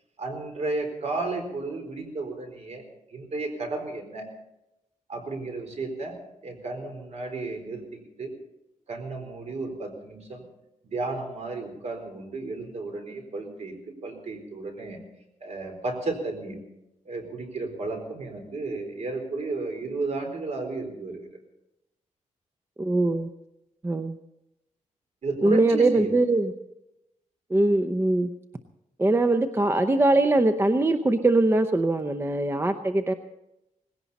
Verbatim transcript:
அன்றைய காலை பொழுதில் விடிந்த உடனேயே, இன்றைய கடமை என்ன? அப்படிங்கிற விஷயத்த என் கண்ணு முன்னாடி நிறுத்திக்கிட்டு, கண்ண மூடி ஒரு பத்து நிமிஷம் தியானம் மாதிரி உட்கார்ந்து கொண்டு, எழுந்த உடனே பல் தேய்த்து, பல் தேய்த்த உடனே அ பச்ச தண்ணீர் அ குடிக்கிற பழக்கம் எனக்கு ஏறக்குறைய இருபது ஆண்டுகளாவே இருந்து வருகிறது. ஓ! ஆ. இத தொடர்ச்சியா உண்மையாவே வந்து செய்யணும். ம், ம். ஏன்னா வந்து கா அதிகாலையில அந்த தண்ணீர் குடிக்கணும்னு தான் சொல்லுவாங்க. அந்த யார்ட்ட கேட்டாலும்